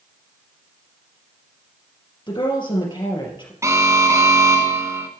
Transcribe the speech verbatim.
The girls in the carriage.